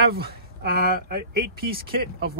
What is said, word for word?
have uh, an eight piece kit of